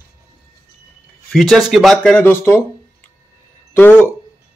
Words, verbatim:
features की बात करें दोस्तों तो